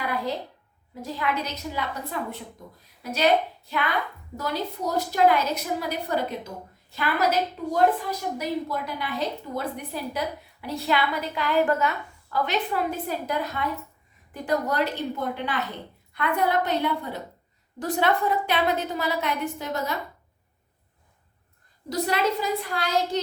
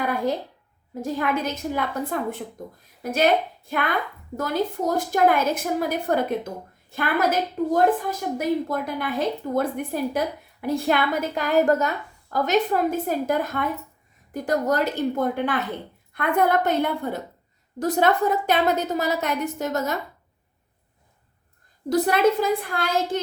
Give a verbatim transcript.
आहे, म्हणजे ह्या डिरेक्शनला आपण सांगू शकतो. म्हणजे ह्या दोन्ही फोर्सच्या डायरेक्शनमध्ये फरक येतो. ह्यामध्ये टुवर्ड्स हा शब्द इम्पॉर्टंट आहे, टुवर्ड्स दी सेंटर, आणि ह्यामध्ये काय आहे बघा, अवे फ्रॉम दी सेंटर हा तिथं वर्ड इम्पॉर्टंट आहे. हा झाला पहिला फरक. दुसरा फरक त्यामध्ये तुम्हाला काय दिसतोय बघा, दुसरा डिफरन्स हा आहे की